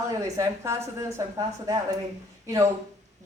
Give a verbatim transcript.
So I'm class of this, I'm class of that. I mean, you know,